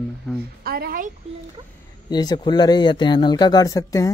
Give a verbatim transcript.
आ रहा है खुला, यही से खुला रही जाते हैं, नलका गाड़ सकते हैं।